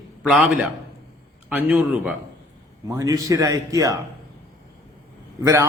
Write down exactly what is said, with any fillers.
പ്ലാവില അഞ്ഞൂറ് രൂപ. മനുഷ്യരയക്കുക. ഇവരാ